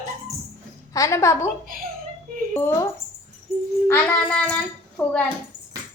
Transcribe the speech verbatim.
हा ना बाबू हो आण आण आण फुगा